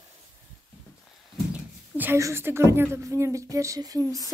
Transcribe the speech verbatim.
Dzisiaj szóstego grudnia to powinien być pierwszy film z